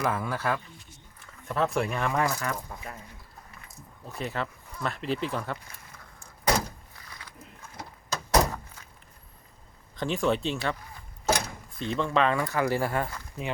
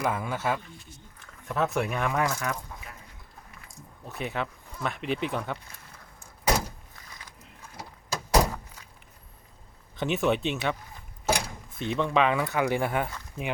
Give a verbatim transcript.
หลังนะครับสภาพสวยงามมากนะครับโอเคครับมาพี่ดิ๊กปิดก่อนครับคันนี้สวยจริงครับสีบางๆทั้งคันเลยนะฮะนี่ครับ